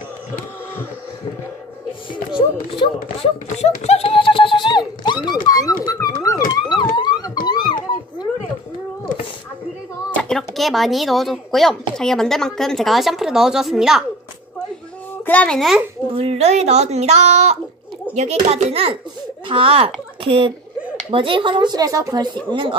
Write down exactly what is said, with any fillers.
자, 이렇게 많이 넣어줬고요. 자기가 만들 만큼 제가 샴푸를 넣어주었습니다. 그 다음에는 물을 넣어줍니다. 여기까지는 다 그 뭐지 화장실에서 구할 수 있는 거.